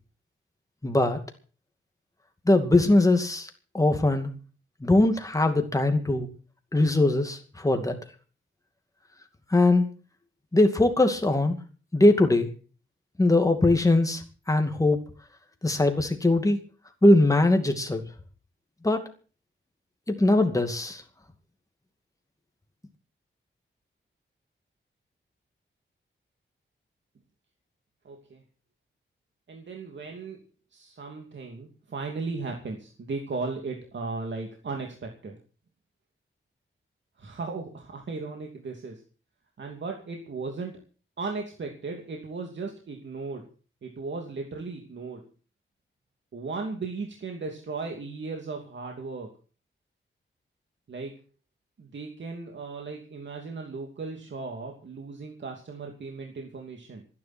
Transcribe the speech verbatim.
But the businesses often don't have the time to resources for that, and they focus on day to day the operations and hope the cybersecurity will manage itself, but it never does. Okay. And then when something finally happens, they call it uh, like unexpected. How ironic this is. And but it wasn't unexpected, it was just ignored. It was literally ignored. One breach can destroy years of hard work. Like they can uh, like imagine a local shop losing customer payment information,